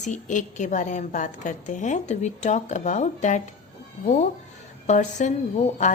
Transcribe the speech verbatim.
किसी एक के बारे में बात करते हैं तो वी टॉक अबाउट दैट वो पर्सन, वो